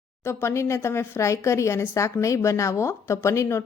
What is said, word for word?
તો પનીરને તમે ફ્રાય કરી અને શાક નહીં બનાવો તો પનીરનો